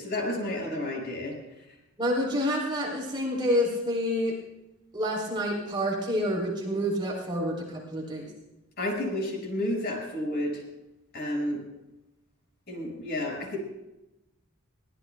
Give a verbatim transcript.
So that was my other idea. Now, would you have that the same day as the last night party, or would you move that forward a couple of days? I think we should move that forward. Um, in yeah, I could.